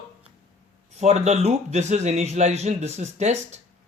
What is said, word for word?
for the loop, this is initialization, this is test.